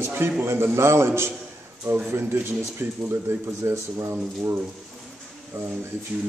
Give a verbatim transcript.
people and the knowledge of indigenous people that they possess around the world. Uh, if you